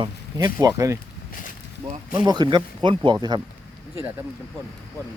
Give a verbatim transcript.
เฮ็ดปวกเลยนี่มันบ่ขึ้นกับพ่นปวกสิครับนี่สิแหละแต่มันเป็นพ่นพ่น